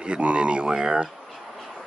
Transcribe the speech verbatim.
hidden anywhere.